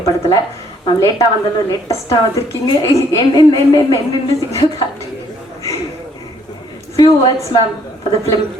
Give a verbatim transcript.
படத்துல மேம் லேட்டா வந்தாலும் லேட்டஸ்டா வந்திருக்கீங்க. என்ன என்ன என்ன என்ன சிங்கிள் காட்டு. Few words ma'am for the film.